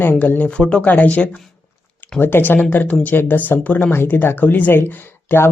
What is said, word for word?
अँगलने फोटो काढायचे व त्याच्यानंतर तुमची एकदा संपूर्ण माहिती दाखवली जाईल. त्या